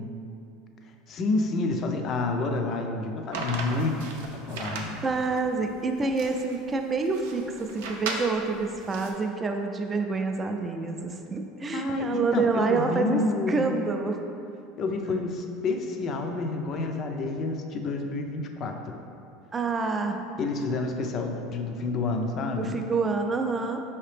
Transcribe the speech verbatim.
Sim, sim, eles fazem. A Lorelai, o Gilmore faz muito. Fazem. E tem esse que é meio fixo, assim, que vez ou outra eles fazem, que é o de vergonhas alheias, assim. Ai, a Lorelai, ela faz um escândalo. Eu vi, foi um especial Vergonhas Alheias de dois mil e vinte e quatro. Ah. Eles fizeram um especial do fim do ano, sabe? Do fim do ano, aham. Uhum.